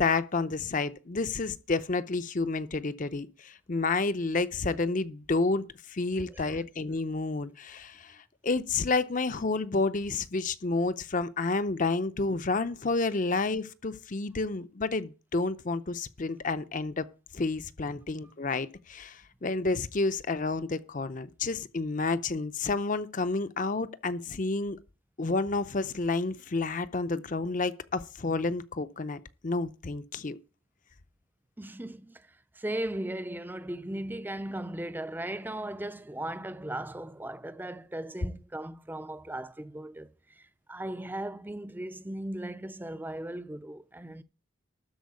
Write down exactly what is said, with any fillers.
tagged on the side. This is definitely human territory. My legs suddenly don't feel tired anymore. It's like my whole body switched modes from I am dying to run for your life to freedom, but I don't want to sprint and end up face planting right when rescues around the corner. Just imagine someone coming out and seeing one of us lying flat on the ground like a fallen coconut. No, thank you. Same here, you know, dignity can come later. Right now, I just want a glass of water that doesn't come from a plastic bottle. I have been reasoning like a survival guru, and